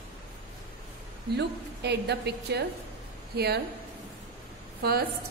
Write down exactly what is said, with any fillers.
Look at the picture here. First,